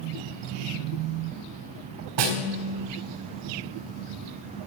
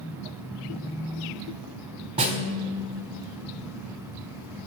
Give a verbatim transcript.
(no speech)